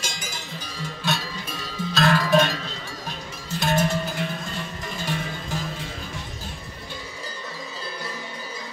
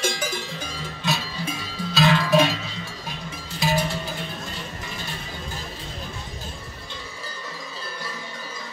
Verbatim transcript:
(no speech)